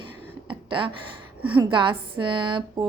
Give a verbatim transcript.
একটা গাছ